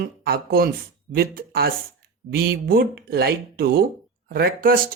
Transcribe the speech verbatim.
accounts with us. We would like to request